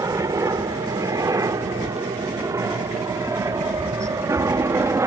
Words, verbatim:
(no speech)